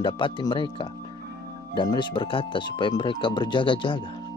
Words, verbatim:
mendapati mereka. Dan Yesus berkata supaya mereka berjaga-jaga.